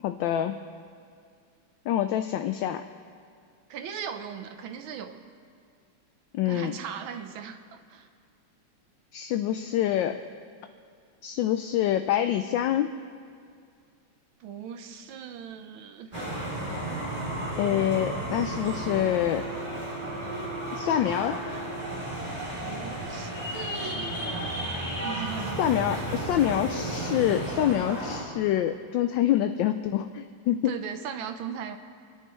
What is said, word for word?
好的，让我再想一下。肯定是有用的，肯定是有。刚才嗯，查了一下，是不是是不是百里香？不是，呃，那是不是蒜苗儿？蒜苗儿，蒜苗是蒜苗是中餐用的比较多。对对，蒜苗中餐用。